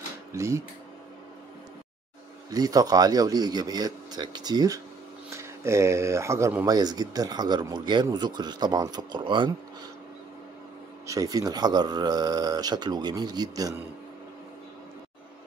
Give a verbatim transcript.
ليه ليه طاقة عالية وليه ايجابيات كتير. آه حجر مميز جدا، حجر مرجان، وذكر طبعا في القرآن. شايفين الحجر آه شكله جميل جدا،